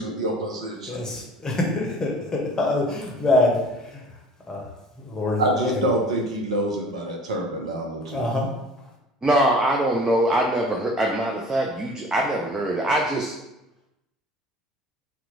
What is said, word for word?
with the opposition. Yes. Man, uh, Lord. I just don't think he knows it by that terminology. Uh-huh. No, I don't know. I never heard. As a matter of fact, you. I never heard it. I just.